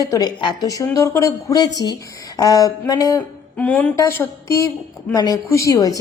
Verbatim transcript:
ভেতরে এত সুন্দর করে ঘুরেছি, মানে মনটা সত্যি মানে খুশি হয়েছে।